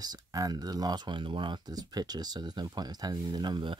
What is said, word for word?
and the last one, the one after this picture, so there's no point of telling you the number.